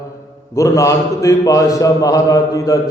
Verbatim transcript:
ਗੁਰੂ ਨਾਨਕ ਦੇਵ ਪਾਤਸ਼ਾਹ ਮਹਾਰਾਜ ਜੀ ਦਾ